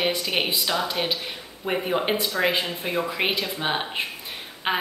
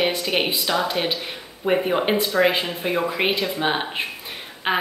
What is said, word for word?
is to get you started with your inspiration for your creative merch.